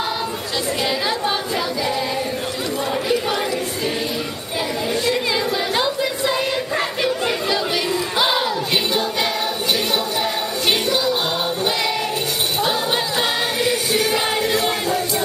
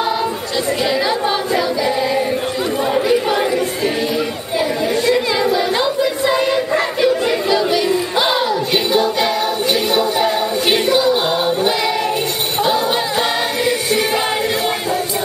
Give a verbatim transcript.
这些年的光亮 day， 是我的欢喜。天地世界will open sky and pack you take the wing. Oh, jingle bells, jingle bells, jingle all the way. Oh, what fun it is to ride in a one-horse